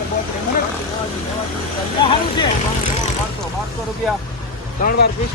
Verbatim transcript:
બારસો રૂપિયા ત્રણ વાર પીસ